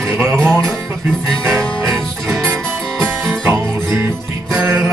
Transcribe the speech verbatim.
l'erreur en a pas pu finir. Quand Jupiter